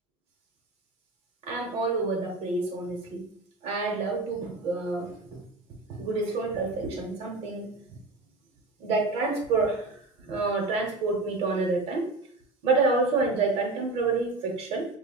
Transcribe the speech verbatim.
I'm all over the place, honestly. I'd love to uh, good historical fiction, something that transport uh, transport me to another time. But I also enjoy contemporary fiction